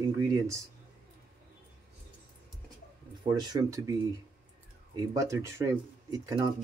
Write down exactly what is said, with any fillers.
ingredients for the shrimp to be a buttered shrimp. It cannot